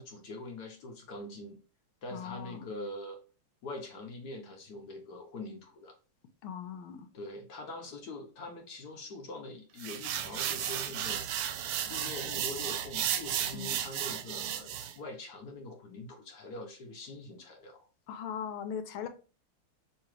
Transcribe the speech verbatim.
主结构应该是就是钢筋，但是它那个外墙立面它是用那个混凝土的。哦。对，他当时就他们其中树状的有一条是说那个立面那么多裂缝，就是因为它那个外墙的那个混凝土材料是一个新型材料。哦，那个材料